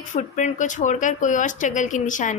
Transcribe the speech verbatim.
footprint को छोड़कर कोई और स्ट्रगल की निशानी